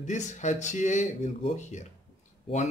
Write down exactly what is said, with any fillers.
This H A will go here. one